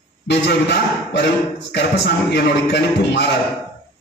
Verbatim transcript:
BJP தான் வரும். கருப்பசாமி என்னுடைய கணிப்பு மாறாது.